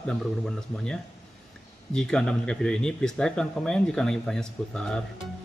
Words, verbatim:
dan berguna semuanya. Jika Anda menyukai video ini, please like dan komen jika Anda ingin bertanya seputar